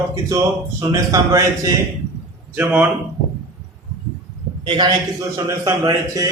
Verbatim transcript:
কিছু শূন্যস্থান রয়েছে, যেমন এখানে কিছু শূন্যস্থান রয়েছে।